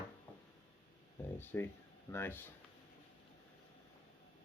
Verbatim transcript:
There you see, nice